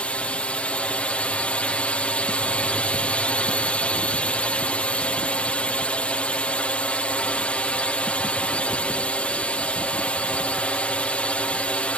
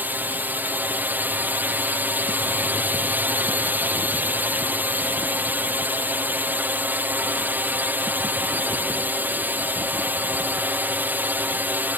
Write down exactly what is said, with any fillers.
(no speech)